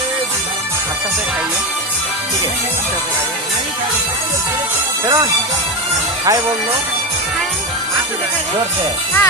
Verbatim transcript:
अच्छा से खाइए, ठीक है, अच्छा से खाइए। फिर हाय बोल लो जोर से।